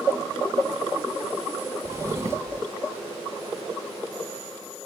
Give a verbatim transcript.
(no speech)